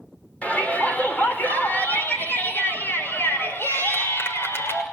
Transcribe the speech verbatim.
(no speech)